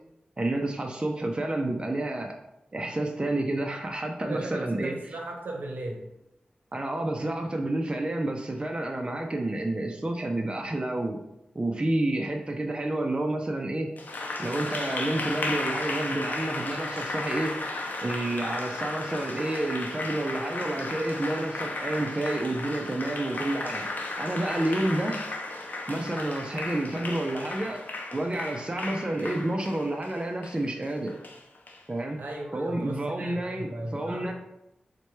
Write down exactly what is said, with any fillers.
ان انت تصحى الصبح فعلا بيبقى ليها احساس تاني كده. حتى باشا بس مثلا انت ايه، بتسرح اكتر بالليل. انا اه بسرح اكتر بالليل فعليا، بس فعلا انا معاك ان ان الصبح بيبقى احلى و... وفي حته كده حلوه اللي هو مثلا ايه، لو انت نمت بدري ولا حاجه غصب عنك هتلاقي نفسك صاحي ايه ال- على الساعه مثلا ايه الفجر ولا حاجه، وبعد كده ايه تلاقي نفسك قايم فايق والدنيا تمام وكل حاجه. انا بقى اليوم ده مثلا لو صحيت الفجر ولا حاجه واجي على الساعه مثلا ايه اتناشر ولا حاجه الاقي نفسي مش قادر، فاهم؟ ايوه ايوه، فاقوم خلاص فاقوم تنام، نايم ايوه فاقوم ايوه. نايم